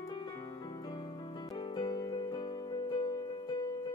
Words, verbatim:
(no speech)